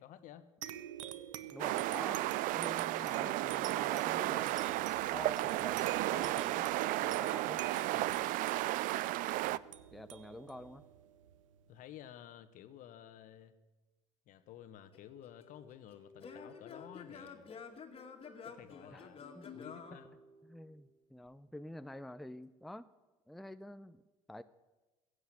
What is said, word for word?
Cho hết chưa? Đúng rồi. Dạ tuần nào cũng coi luôn á. Tôi thấy uh, kiểu uh, nhà tôi mà kiểu uh, có một cái người mà tần tảo cỡ đó thì phải gọi là không, phim những thành hay mà thì đó hay đó tại